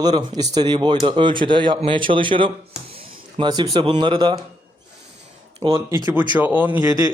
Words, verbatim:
alırım. İstediği boyda, ölçüde yapmaya çalışırım. Nasipse bunları da on iki buçuğa on yedi